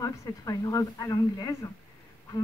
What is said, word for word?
Cette fois une robe à l'anglaise.